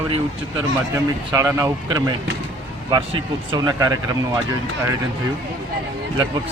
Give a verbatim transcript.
ઉચ્ચતર માધ્યમિક શાળાના ઉપક્રમે વાર્ષિક ઉત્સવના કાર્યક્રમનું આયોજન થયું. લગભગ